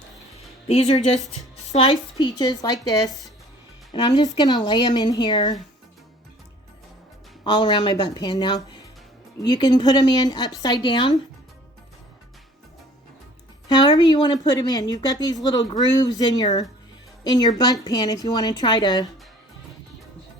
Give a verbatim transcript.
These are just sliced peaches like this. And I'm just going to lay them in here all around my bundt pan. Now, you can put them in upside down. However you want to put them in. You've got these little grooves in your in your bundt pan if you want to try to